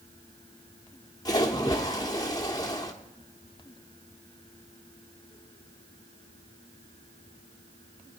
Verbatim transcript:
(no speech)